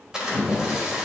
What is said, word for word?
(no speech)